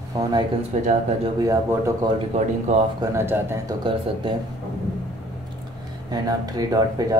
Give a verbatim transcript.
Phone icons पे जाकर जो भी आप ऑटो कॉल रिकॉर्डिंग को ऑफ़ करना चाहते हैं तो कर सकते हैं। एंड आप थ्री डॉट पे जा